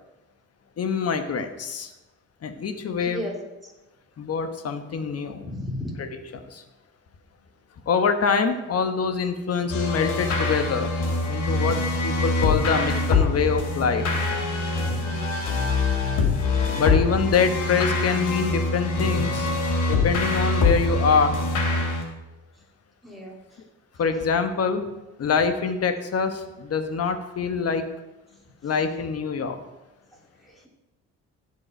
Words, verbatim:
immigrants, and each wave Yes. brought something new traditions. Over time, all those influences melted together into what people call the American way of life. But even that phrase can mean different things depending on where you are. Yeah. For example, life in Texas does not feel like life in New York.